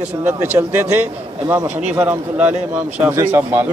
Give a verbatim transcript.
सुन्नत पे चलते थे। इमाम हनीफा रहमतुल्लाह अलैह, इमाम शाफी